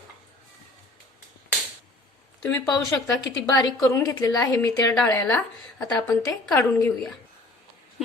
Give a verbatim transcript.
तुम्ही पाहू शकता किती बारीक करून घेतलेलं आहे मी त्या डाळ्याला. आता आपण ते काढून घेऊया.